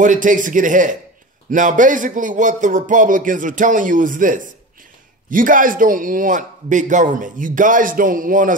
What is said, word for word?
what it takes to get ahead. Now, basically what the Republicans are telling you is this. You guys don't want big government. You guys don't want us